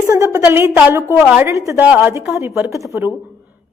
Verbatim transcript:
ಈ ಸಂದರ್ಭದಲ್ಲಿ ತಾಲೂಕು ಆಡಳಿತದ ಅಧಿಕಾರಿ ವರ್ಗದವರು